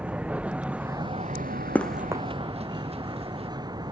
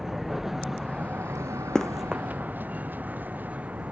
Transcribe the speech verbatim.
(no speech)